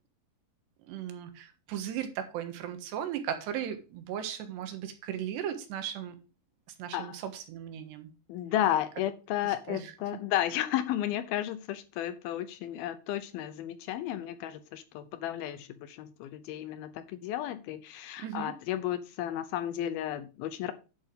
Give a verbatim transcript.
м, пузырь такой информационный, который больше, может быть, коррелирует с нашим с нашим А, собственным мнением. Или да, как вы это это считаете? да, я мне кажется, что это очень, э, точное замечание. Мне кажется, что подавляющее большинство людей именно так и делает. И, а, Мгм. требуется на самом деле очень